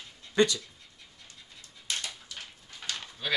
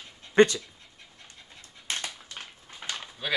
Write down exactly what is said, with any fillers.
Pitch it.